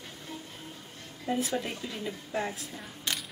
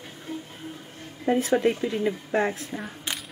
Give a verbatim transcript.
That is what they put in the bags now.